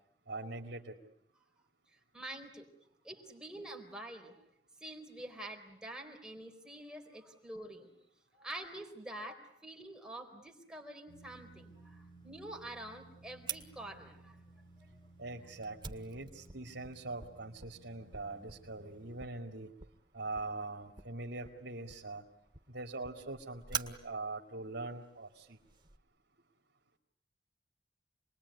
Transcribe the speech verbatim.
are neglected. Mine too. It's been a while since we had done any serious exploring. I miss that feeling of discovering something new around every corner. Exactly. It's the sense of consistent uh, discovery. Even in the uh, familiar place, uh, there's also something uh, to learn or see.